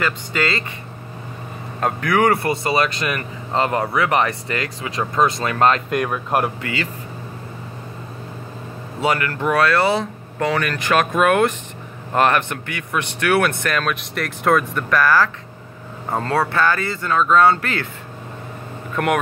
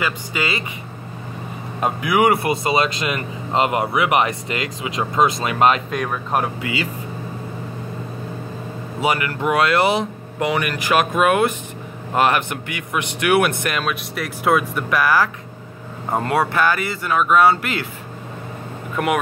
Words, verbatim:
hip steak, a beautiful selection of uh, ribeye steaks, which are personally my favorite cut of beef, London broil, bone-in chuck roast, uh, have some beef for stew and sandwich steaks towards the back, uh, more patties and our ground beef. Come over.